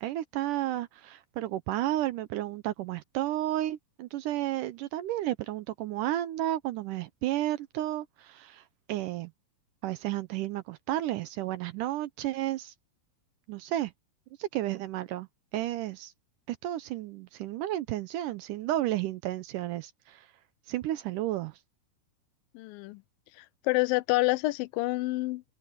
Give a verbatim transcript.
Él está preocupado, él me pregunta cómo estoy. Entonces yo también le pregunto cómo anda cuando me despierto. Eh, a veces antes de irme a acostar le deseo buenas noches. No sé, no sé qué ves de malo. Es, es todo sin, sin mala intención, sin dobles intenciones. Simples saludos. Mm. Pero, o sea, tú hablas así con,